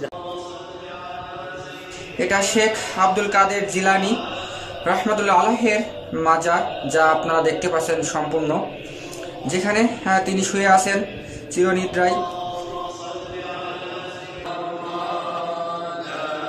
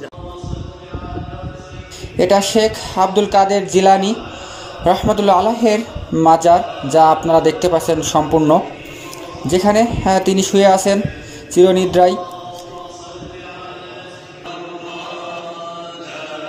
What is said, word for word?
এটা শেখ আব্দুল কাদের জিলানী রহমতুল্লাহ আলাইহির মাজার, যা আপনারা দেখতে পাচ্ছেন সম্পূর্ণ, যেখানে তিনি শুয়ে আছেন চিরনিদ্রায়।